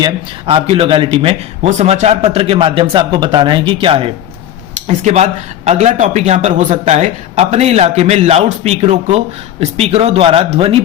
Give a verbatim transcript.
है आपकी लोकेलिटी में, वो समाचार पत्र के माध्यम से आपको बताना है कि क्या है। इसके बाद अगला टॉपिक यहां पर हो सकता है अपने इलाके में लाउड स्पीकरों को स्पीकरों द्वारा ध्वनि